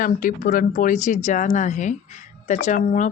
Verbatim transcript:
आमटी पुरणपोळीची जान आहे, त्याच्यामुळं